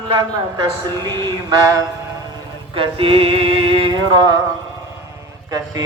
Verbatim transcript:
تسليما كثيرا كثيرا